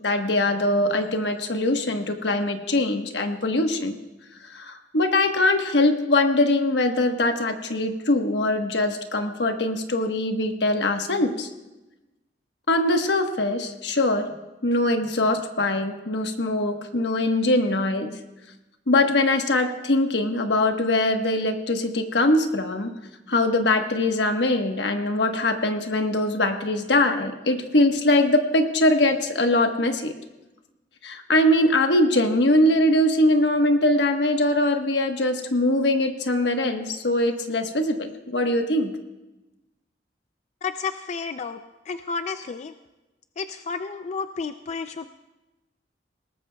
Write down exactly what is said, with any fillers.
that they are the ultimate solution to climate change and pollution. But I can't help wondering whether that's actually true or just comforting story we tell ourselves. On the surface, sure, no exhaust pipe, no smoke, no engine noise. But when I start thinking about where the electricity comes from, how the batteries are made, and what happens when those batteries die, it feels like the picture gets a lot messy. I mean, are we genuinely reducing environmental damage or are we are just moving it somewhere else so it's less visible? What do you think? That's a fair doubt. And honestly, it's fun more people should